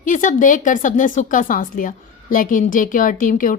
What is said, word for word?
ये सब देखकर सबने सुख का सांस लिया। लेकिन जेके और टीम के